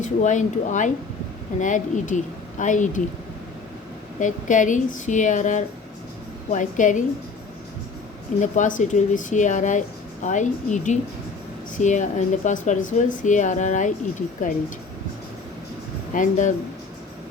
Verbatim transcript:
y into I and add ed, I E D. Like carry C A R R Y, carry. In the past it will be C A R I I E D. C A, in the past participle C A R R I E D, carried. And the